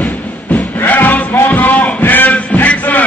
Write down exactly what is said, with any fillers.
Red House Moto is excellent.